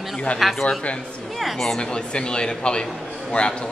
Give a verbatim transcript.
mental you capacity. You have the endorphins, yes. more mentally stimulated, probably more apt to